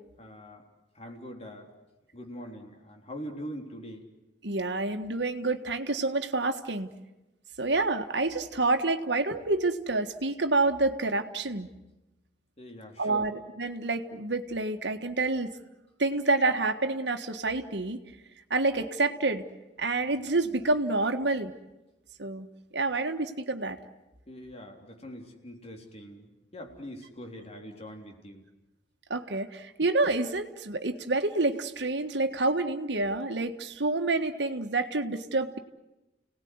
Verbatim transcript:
Uh, I'm good. Uh, good morning. And how you doing today? Yeah, I am doing good. Thank you so much for asking. So, yeah, I just thought, like, why don't we just uh, speak about the corruption? Yeah, Or sure. when, like, with, like, I can tell things that are happening in our society are, like, accepted and it's just become normal. So, yeah, why don't we speak on that? Yeah, that one is interesting. Yeah, please go ahead. I will join with you. Okay. You know, isn't it's very like strange, like how in India, like so many things that should disturb